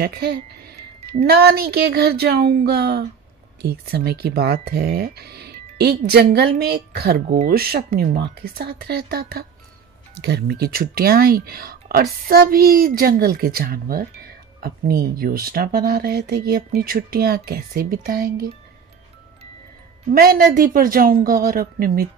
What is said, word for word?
है, नानी के घर जाऊंगा। एक समय की बात है, एक जंगल में एक खरगोश अपनी माँ के साथ रहता था। गर्मी की छुट्टियां आई और सभी जंगल के जानवर अपनी योजना बना रहे थे कि अपनी छुट्टियां कैसे बिताएंगे। मैं नदी पर जाऊंगा और अपने मित्र